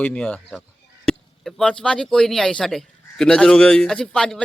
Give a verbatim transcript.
ਕੋਈ ਨਹੀਂ ਆਇਆ। ਪੁਲਿਸ ਭਾਜੀ ਕੋਈ ਨਹੀਂ ਆਈ ਸਾਡੇ। ਕਿੰਨਾ ਚਿਰ ਹੋ ਗਿਆ ਜੀ? ਅਸੀਂ ਪੰਜ